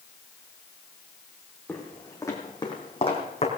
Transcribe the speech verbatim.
(no speech)